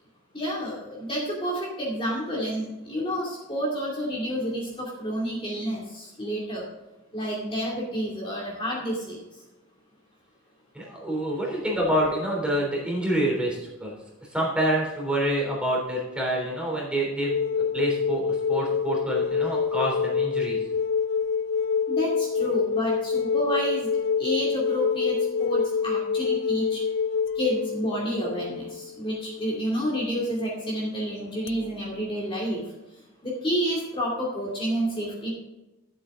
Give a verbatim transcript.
Yeah, that's a perfect example. And you know, sports also reduce risk of chronic illness later, like diabetes or heart disease. You know, w- what do you think about you know the the injury risk? Uh, s- some parents worry about their child, you know, when they they uh, play sport, sports sports will you know cause them injuries. That's true, but supervised age appropriate sports actually teach kids body awareness, which you know reduces accidental injuries in everyday life. The key is proper coaching and safety.